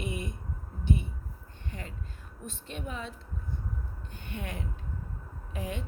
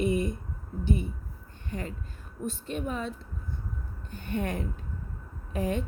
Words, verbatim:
A D head. उसके बाद hand H